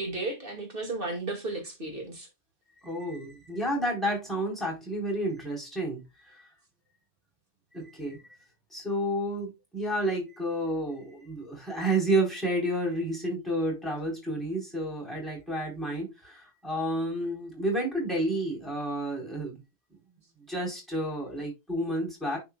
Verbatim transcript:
We did, and it was a wonderful experience. Oh, yeah, that that sounds actually very interesting. Okay. So, yeah, like uh, as you have shared your recent uh, travel stories, so I'd like to add mine. Um, we went to Delhi uh, uh, just uh, like two months back.